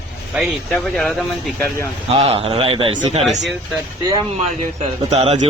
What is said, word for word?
ભાઈ હિસાબ જ હળો તો મને શીખવાડજો. હા રાઈટ રાઈટ શીખાડીશ. તારા જેવું